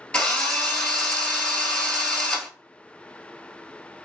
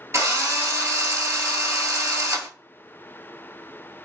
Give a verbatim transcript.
(no speech)